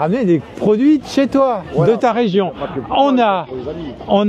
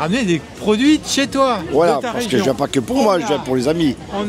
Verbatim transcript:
Ramener des produits de chez toi, voilà, de ta région. Parce que je viens pas que pour on moi, a, je viens pour les amis. On